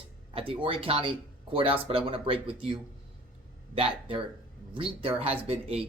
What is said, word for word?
at the Horry County Courthouse, but I want to break with you that there, re, there has been a